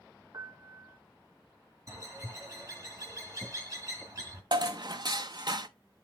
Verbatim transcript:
(no speech)